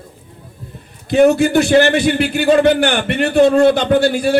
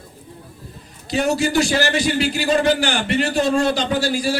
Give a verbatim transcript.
কেউ কিন্তু সেলাই মেশিন বিক্রি করবেন না, বিনীত অনুরোধ আপনাদের নিজেদের